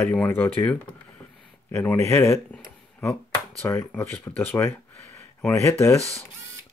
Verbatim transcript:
you want to go to. And when I hit it, oh, sorry, I'll just put it this way. And when I hit this,